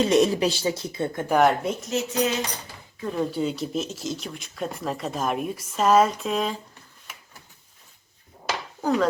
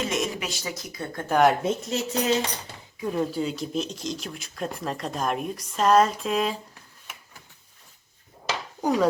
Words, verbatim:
elli elli beş dakika kadar bekledi. Görüldüğü gibi iki iki buçuk katına kadar yükseldi. Unla